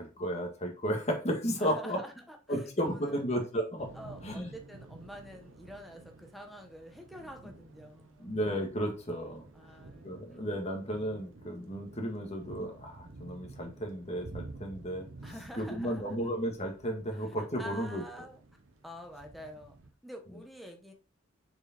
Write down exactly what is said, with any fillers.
잘 거야, 잘 거야 하면서 버텨보는 거죠. 어 어쨌든 엄마는 일어나서 그 상황을 해결하거든요. 네 그렇죠. 아 그 네 남편은 그 음 들으면서도 '아 저놈이 잘 텐데, 잘 텐데. 요것만 넘어가면 잘 텐데.' 하고 버텨보는 거죠. 아. 아 맞아요. 근데 우리 애기